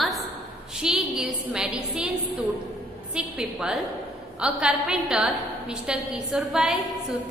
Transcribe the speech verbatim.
She gives medicines to sick people. A carpenter, Mister Kishore Bhai